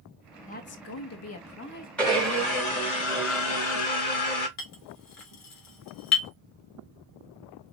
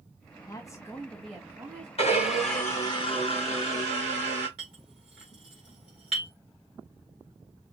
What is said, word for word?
That's going to be a prize.